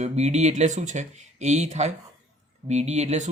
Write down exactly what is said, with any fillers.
બીડી એટલે શું છે? એઈ થાય. બીડી એટલે શું?